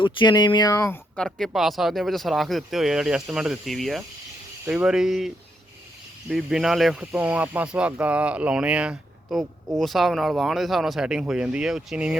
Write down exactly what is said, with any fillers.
ਉੱਚੀਆਂ ਨੀਵੀਆਂ ਕਰਕੇ ਪਾ ਸਕਦੇ ਹੋ। ਵਿੱਚ ਸਰਾਖ ਦਿੱਤੇ ਹੋਏ ਆ, ਜਿਹੜੀ ਐਸਟੀਮੇਟ ਦਿੱਤੀ ਵੀ ਹੈ। ਕਈ ਵਾਰੀ ਵੀ ਬਿਨਾਂ ਲਿਫਟ ਤੋਂ ਆਪਾਂ ਸੁਹਾਗਾ ਲਾਉਣੇ ਆ ਤਾਂ ਉਸ ਹਿਸਾਬ ਨਾਲ ਵਾਹਣ ਦੇ ਹਿਸਾਬ ਨਾਲ ਸੈਟਿੰਗ ਹੋ ਜਾਂਦੀ ਹੈ। ਉੱਚੀ ਨੀਵੀਂ